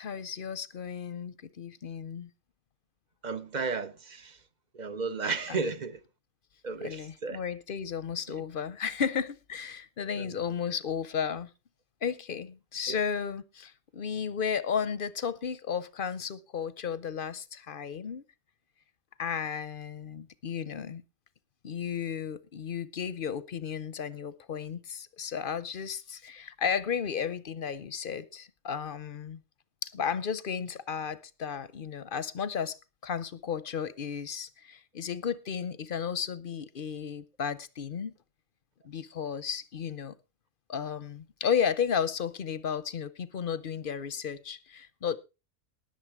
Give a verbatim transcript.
How is yours going? Good evening. I'm tired. Yeah, I'm not lying. I'm very Really? Don't tired. worry, the day is almost over. The day is Um, almost over. Okay, yeah. so we were on the topic of cancel culture the last time, and you know, you you gave your opinions and your points. So I'll just I agree with everything that you said. Um but I'm just going to add that, you know, as much as cancel culture is is a good thing, it can also be a bad thing because, you know, um oh yeah, I think I was talking about, you know, people not doing their research, not